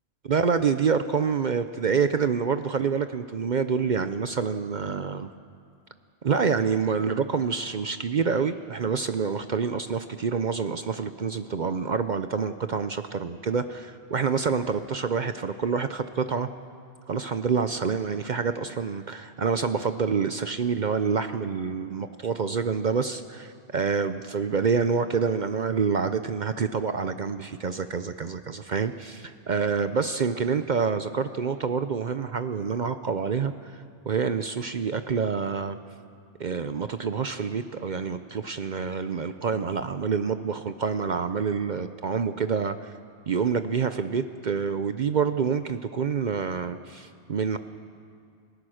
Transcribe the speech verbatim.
لا لا، دي دي ارقام ابتدائيه كده، لان برضه خلي بالك ان ثمانمائة دول يعني مثلا آه، لا يعني م- الرقم مش مش كبير قوي. احنا بس بنبقى مختارين اصناف كتير، ومعظم الاصناف اللي بتنزل بتبقى من اربع لثمان قطع، مش اكتر من كده. واحنا مثلا تلتاشر واحد، فلو كل واحد خد قطعه خلاص الحمد لله على السلامه. يعني في حاجات اصلا انا مثلا بفضل الساشيمي، اللي هو اللحم المقطوع طازجا ده بس. آه، فبيبقى ليا نوع كده من انواع العادات، ان هات لي طبق على جنب فيه كذا كذا كذا كذا، فاهم؟ آه، بس يمكن انت ذكرت نقطه برضو مهمه حابب ان انا اعقب عليها، وهي ان السوشي اكله آه، ما تطلبهاش في البيت، او يعني ما تطلبش ان الم- القائم على اعمال المطبخ والقائم على اعمال الطعام وكده يقوم لك بيها في البيت. آه، ودي برضو ممكن تكون آه، من